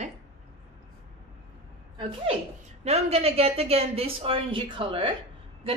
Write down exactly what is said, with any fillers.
Okay, now I'm gonna get again this orangey color.